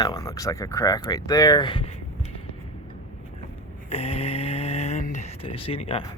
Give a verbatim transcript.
That one looks like a crack right there. And did I see any? Ah,